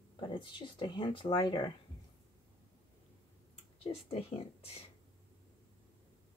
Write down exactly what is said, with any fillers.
but it's just a hint lighter. Just a hint.